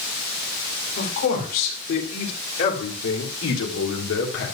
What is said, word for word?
Of course, they eat everything eatable in their path.